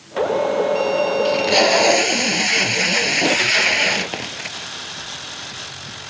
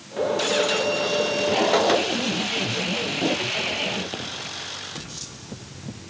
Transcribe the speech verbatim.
(no speech)